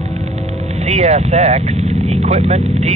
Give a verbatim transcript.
C S X Equipment